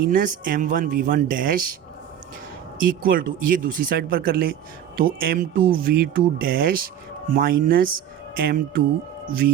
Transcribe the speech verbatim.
minus M one we one dash equal to, ये दूसरी side पर कर लें तो M to we to dash minus M to we